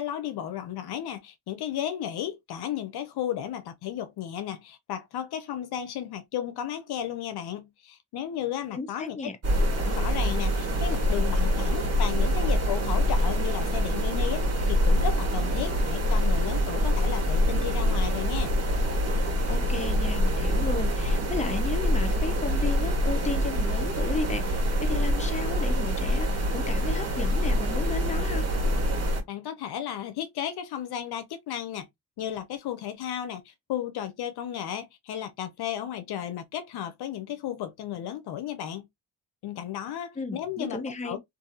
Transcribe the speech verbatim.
lối đi bộ rộng rãi nè, những cái ghế nghỉ, cả những cái khu để mà tập thể dục nhẹ nè và có cái không gian sinh hoạt chung có mái che luôn nha bạn. Nếu như á, mà Chính có xác những cái nha. rõ ràng nè, cái mặt đường bằng phẳng và những cái dịch vụ hỗ trợ như là xe điện mini á, thì cũng rất là cần thiết để cho người lớn tuổi có thể là tự tin đi ra ngoài rồi nha. OK nha, mình hiểu luôn. Với lại nếu như mà cái công viên á, ưu tiên cho người lớn tuổi đi bạn, vậy thì làm sao á để người trẻ cũng cảm thấy hấp dẫn nè và muốn đến đó ha? Bạn có thể là thiết kế cái không gian đa chức năng nè, như là cái khu thể thao nè, khu trò chơi công nghệ hay là cà phê ở ngoài trời mà kết hợp với những cái khu vực cho người lớn tuổi nha bạn. Bên cạnh đó á, Ừm, nếu như ý mà tưởng này bạn hay. tổ